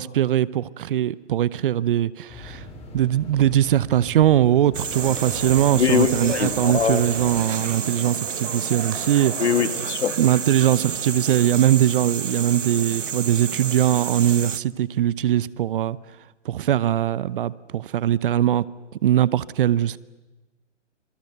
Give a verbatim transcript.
inspiré pour créer, pour écrire des, des, des dissertations ou autres, tu vois, facilement Oui, sur oui, Internet en utilisant l'intelligence artificielle aussi. oui, oui, c'est sûr. L'intelligence artificielle, il y a même des gens, il y a même des, tu vois, des étudiants en université qui l'utilisent pour, euh, pour faire, euh, bah, pour faire littéralement n'importe quel, je sais